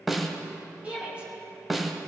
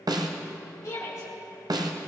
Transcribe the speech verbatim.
Damn it!